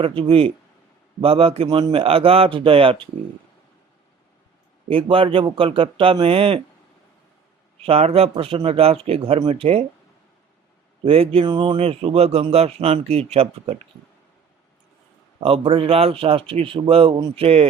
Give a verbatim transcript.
प्रति भी बाबा के मन में अगाध दया थी। एक बार जब वो कलकत्ता में शारदा प्रसन्न दास के घर में थे तो एक दिन उन्होंने सुबह गंगा स्नान की इच्छा प्रकट की और ब्रजलाल शास्त्री सुबह उनसे